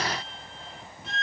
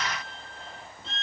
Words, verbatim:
(no speech)